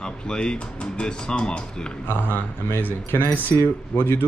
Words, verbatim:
I play with the Sam after. Uh-huh, amazing. Can I see what you do?